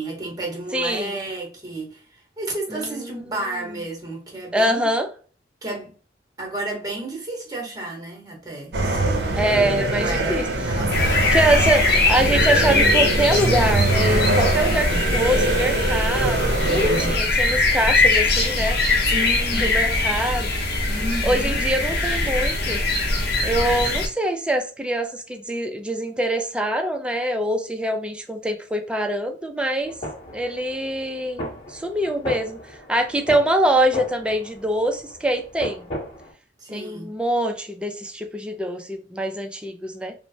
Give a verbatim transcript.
Aí tem Pé de Sim. Moleque. Esses doces de bar Hum. mesmo, que é bem Aham. que é agora é bem difícil de achar, né, até, assim, É, mais agora difícil. na nossa Porque época. essa a gente achava em qualquer lugar, né, em qualquer lugar que fosse, mercado, tudo tinha, tinha nos caixas, assim, né, do Sim. mercado. Hoje em Uhum. dia não tem muito. Eu não sei se as crianças que desi desinteressaram, né, ou se realmente com o tempo foi parando, mas ele sumiu mesmo. Aqui tem uma loja também de doces que aí tem. Tem um Sim. monte desses tipos de doce mais antigos, né.